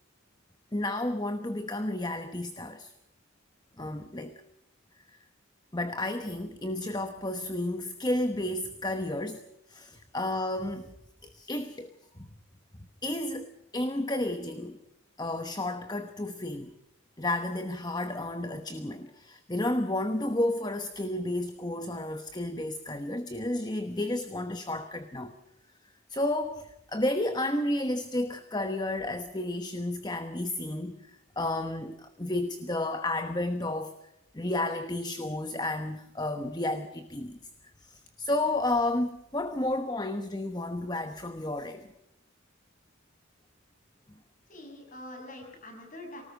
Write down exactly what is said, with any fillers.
now want to become reality stars. Um, like, but I think instead of pursuing skill-based careers, um, it is encouraging a shortcut to fame rather than hard-earned achievement. They don't want to go for a skill-based course or a skill-based career. They just, they just want a shortcut now. So, a very unrealistic career aspirations can be seen um, with the advent of reality shows and um, reality T Vs. So, um, what more points do you want to add from your end? See, uh, like another